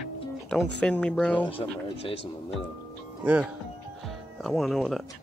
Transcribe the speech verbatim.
Don't offend me, bro. Yeah, there's something right facing in the middle. Yeah. I want to know what that...